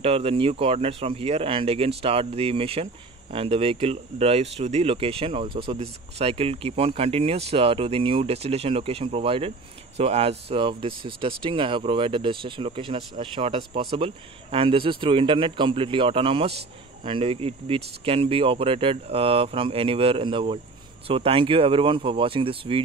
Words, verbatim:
enter the new coordinates from here and again start the mission, and the vehicle drives to the location also. So this cycle keep on continues uh, to the new destination location provided. So as of this is testing, I have provided destination location as, as short as possible, and this is through internet, completely autonomous, and it, it can be operated uh, from anywhere in the world. So thank you everyone for watching this video.